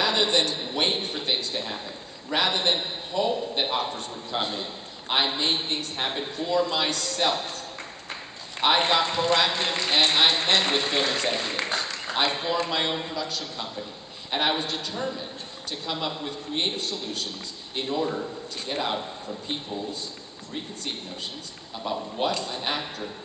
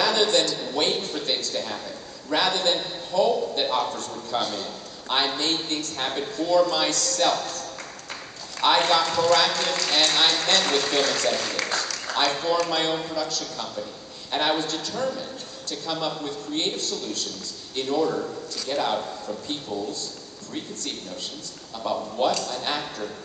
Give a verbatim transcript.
Rather than wait for things to happen, rather than hope that offers would come in, I made things happen for myself. I got proactive and I met with film executives. I formed my own production company, and I was determined to come up with creative solutions in order to get out from people's preconceived notions about what an actor